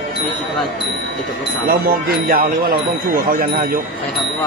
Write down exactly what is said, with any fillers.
ไม่คิดว่าจะจบยกสามเรามองเกมยาวเลยว่าเราต้องสู้กับเขายันห้ายกใช่ครับ